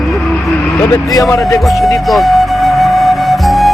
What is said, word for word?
তবে তুই আমার দেখো শুধু তো